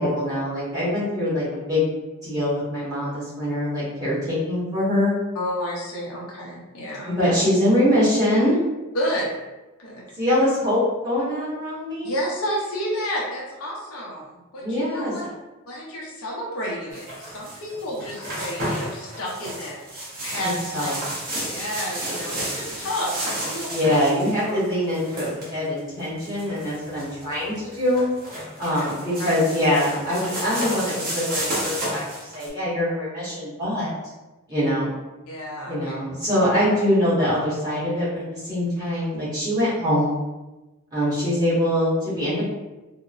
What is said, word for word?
people now, like, I went through, like, a big deal with my mom this winter, like, caretaking for her. Oh, I see, okay, yeah. But she's in remission. Good, good. See all this hope going on around me? Yes, I see that, that's awesome. But you know Yes. what? Glad you're celebrating it. Some people just stay, you know, stuck in that It's past tough. life. Yeah, you know, it's tough. Yeah, you have to lean into it with that intention, and that's what I'm trying to do. Um, because, yeah, I was I'm the one that was literally the first time to say, "Yeah, you're in remission, but," you know? Yeah, You it know? So I do know the other side of it, but at the same time, like, she went home. Um, she's able to be independent